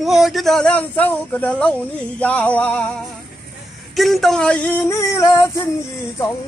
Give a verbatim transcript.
我给他两手给他搂你腰啊，感动啊一你的情意中。